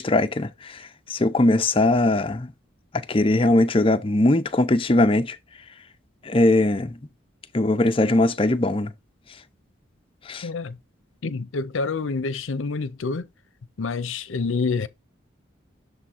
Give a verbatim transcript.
strike, né? Se eu começar a querer realmente jogar muito competitivamente, é, eu vou precisar de um mousepad bom, né? É, eu quero investir no monitor, mas ele